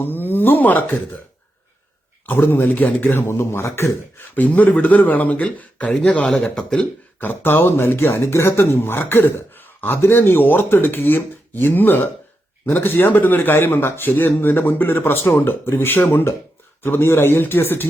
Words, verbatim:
ഒന്നും മറക്കരുത്. അവിടുന്ന് നൽകിയ അനുഗ്രഹം ഒന്നും മറക്കരുത്. അപ്പൊ ഇന്നൊരു വിടുതൽ വേണമെങ്കിൽ കഴിഞ്ഞ കാലഘട്ടത്തിൽ കർത്താവ് നൽകിയ അനുഗ്രഹത്തെ നീ മറക്കരുത്. അതിനെ നീ ഓർത്തെടുക്കുകയും ഇന്ന് നിനക്ക് ചെയ്യാൻ പറ്റുന്ന ഒരു കാര്യം എന്താ? ശരി, നിന്റെ മുൻപിൽ ഒരു പ്രശ്നമുണ്ട്, ഒരു വിഷയമുണ്ട്. ചിലപ്പോൾ നീ ഒരു ഐ എൽ ടി എസ്